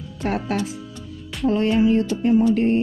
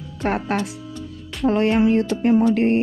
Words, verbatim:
ke atas. Kalau yang YouTube-nya mau di